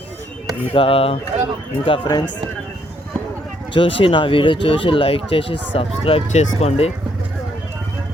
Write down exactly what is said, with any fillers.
ఇంకా ఇంకా ఫ్రెండ్స్ చూసి నా వీడియో చూసి లైక్ చేసి సబ్స్క్రైబ్ చేసుకోండి.